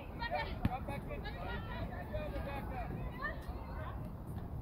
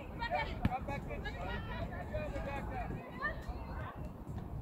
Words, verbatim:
Come back in.